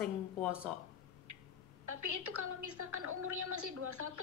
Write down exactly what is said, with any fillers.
sing puasa. Tapi itu kalau misalkan umurnya masih dua puluh satu